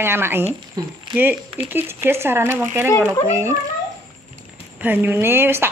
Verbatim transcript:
Anake. Nggih, iki nggih carane wong kene ngono kuwi. Banyune wis tak